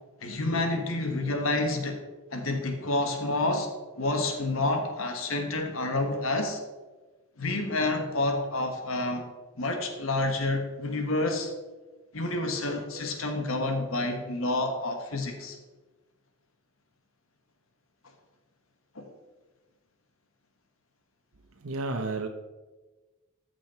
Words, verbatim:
Humanity realized that the cosmos was not uh, centered around us. We were part of a much larger universe, universal system governed by law of physics. Yeah,